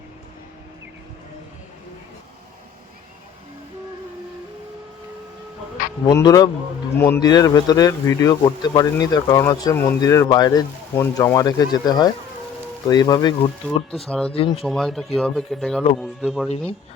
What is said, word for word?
বন্ধুরা, মন্দিরের ভেতরের ভিডিও করতে পারিনি, তার কারণ হচ্ছে মন্দিরের বাইরে ফোন জমা রেখে যেতে হয়। তো এইভাবে ঘুরতে ঘুরতে সারাদিন সময়টা কীভাবে কেটে গেল বুঝতে পারিনি।